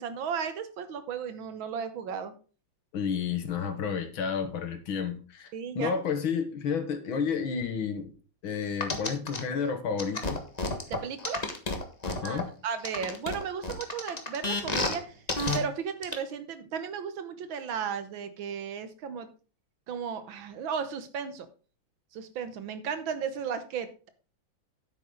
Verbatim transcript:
sea, no, ahí después lo juego y no, no lo he jugado. Y no has aprovechado por el tiempo. Sí, No, ya. pues sí, fíjate, oye, ¿y eh, cuál es tu género favorito? ¿De películas? Ah, ¿Ah? a ver, bueno, me gusta mucho de ver la comedia, pero fíjate, reciente, también me gusta mucho de las de que es como, como, ah, oh, suspenso, suspenso, me encantan de esas las que